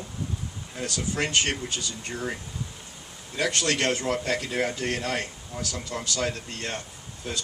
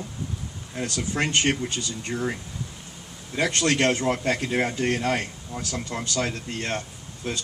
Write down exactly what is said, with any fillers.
and it's a friendship which is enduring. It actually goes right back into our D N A. I sometimes say that the uh, first